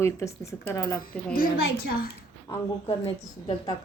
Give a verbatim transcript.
इथंच तसं करावं लागते बाई. अंघोळ करण्याची सुद्धा ताकद